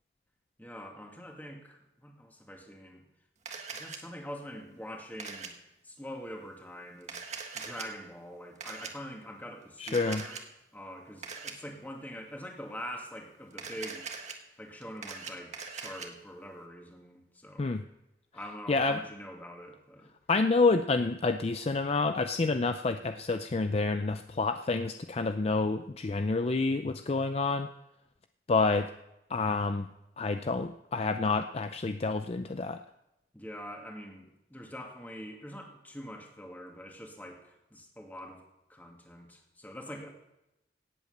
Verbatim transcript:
Yeah, I'm trying to think, what else have I seen? I guess something else I've been watching slowly over time is Dragon Ball. Like, I, I finally, I've got up to Super, Sure. because it's like one thing, it's like the last, like, of the big, like, shonen ones I started for whatever reason, so, Hmm. I don't know how Yeah, much you know about it, but, I know a, a, a decent amount. I've seen enough like episodes here and there, and enough plot things to kind of know generally what's going on. But um, I don't. I have not actually delved into that. yeah, I mean, there's definitely, there's not too much filler, but it's just like, it's a lot of content, so that's like